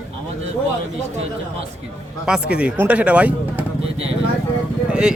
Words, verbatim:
পাঁচ কেজি। কোনটা সেটা ভাই?